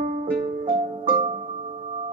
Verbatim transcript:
(no speech)